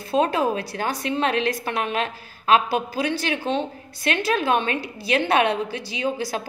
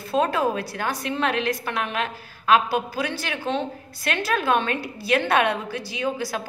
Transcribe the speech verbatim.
ஃபோட்டோவை வச்சு தான் சிம்மை ரிலீஸ் பண்ணாங்க. அப்போ புரிஞ்சிருக்கும் சென்ட்ரல் கவர்மெண்ட் எந்த அளவுக்கு ஜியோக்கு சப்போர்ட்